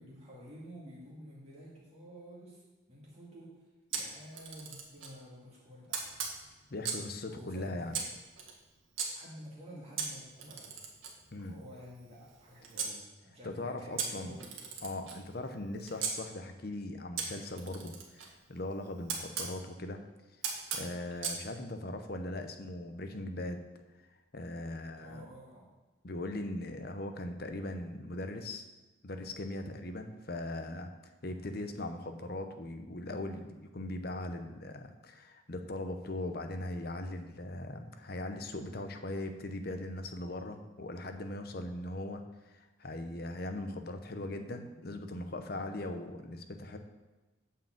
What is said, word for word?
اللي حوالينه بيكون من بدايته خالص من طفولته لحد ما مشهور بيحكي قصته كلها يعني. لحد ما اتولد لحد ما مم. هو يعني لا حاجة انت تعرف اصلا، اه انت تعرف ان لسه واحد صاحبي حكي لي عن مسلسل برضه اللي هو لقب المخدرات وكده. آه مش عارف انت تعرفه ولا لا، اسمه بريكنج باد. آه اه بيقول لي ان هو كان تقريبا مدرس مدرس كيمياء تقريبا، فيبتدي يصنع مخدرات وي- والاول يكون بيبيعها لل- للطلبه بتوعه، وبعدين هيعلي ال- هيعلي السوق بتاعه شويه، يبتدي يبيع للناس اللي بره، ولحد ما يوصل ان هو هي... هيعمل مخدرات حلوه جدا، نسبه النقاء فيها عاليه ونسبتها حلوه.